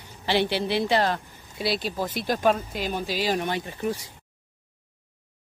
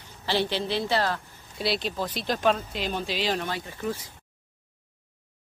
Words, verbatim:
a la intendenta cree que Pocito es parte de Montevideo, no Tres Cruces.